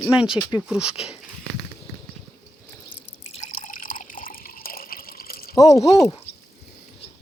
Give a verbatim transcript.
Менчик півкружки. Оу, гоу!